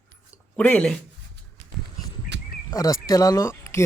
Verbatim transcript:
कुठे गेले? रस्त्याला आलो की